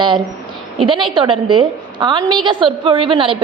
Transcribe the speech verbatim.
இதனைத் தொடர்ந்து ஆன்மீக சொற்பொழிவு நடைபெற்றது.